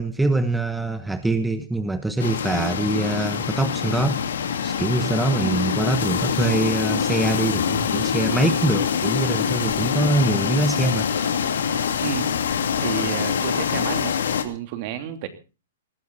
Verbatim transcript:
phía bên ờ, Hà Tiên đi, nhưng mà tôi sẽ đi phà đi ờ, cao tốc sang đó, kiểu như sau đó mình qua đó thì mình có thuê ờ, xe đi được, những xe máy cũng được, kiểu như là tôi cũng có nhiều những cái xe mà. Ừ. Thì ờ, tôi thấy xe máy là một phương phương án tiện.